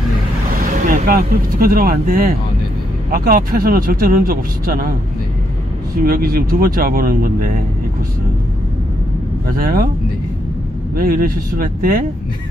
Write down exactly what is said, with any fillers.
네. 약간 그렇게 득한 들어가면 안 돼. 아, 네네. 아까 앞에서는 절대 그런 적 없었잖아. 네. 지금 여기 지금 두 번째 와보는 건데, 이 코스. 맞아요? 네. 왜 이런 실수를 했대? 네.